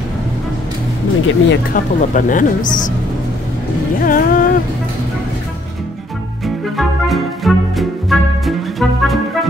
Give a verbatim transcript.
I'm gonna get me a couple of bananas. Yeah.